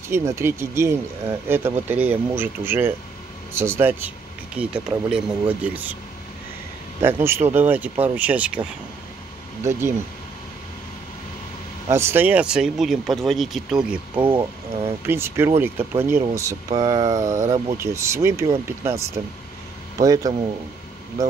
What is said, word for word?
И на третий день эта батарея может уже создать какие-то проблемы владельцу. Так, ну что, давайте пару часиков дадим отстояться и будем подводить итоги. По, в принципе, ролик-то планировался по работе с вымпелом пятнадцатым, поэтому